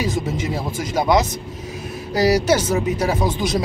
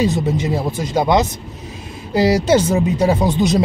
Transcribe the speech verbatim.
będzie miało coś dla Was. Też zrobili telefon z dużym